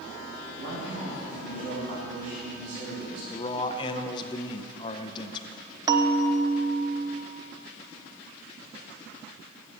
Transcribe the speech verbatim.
The raw animals beneath are identical.